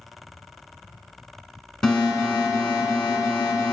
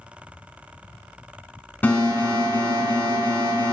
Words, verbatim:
(no speech)